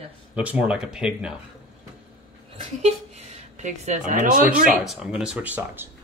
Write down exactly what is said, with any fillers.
Yes. Looks more like a pig now. Pig says, I'm I don't switch agree. Sides. I'm going to switch sides.